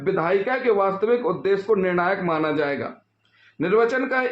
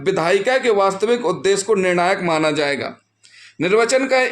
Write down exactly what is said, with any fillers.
विधायिका के वास्तविक उद्देश्य को निर्णायक माना जाएगा। निर्वाचन का